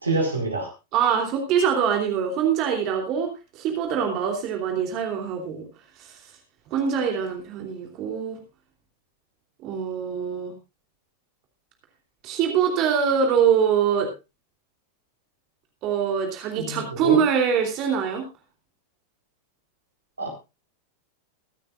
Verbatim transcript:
틀렸습니다. 아, 속기사도 아니고요. 혼자 일하고 키보드랑 마우스를 많이 사용하고 혼자 일하는 편이고 어 키보드로 어 자기 작품을 쓰나요? 아,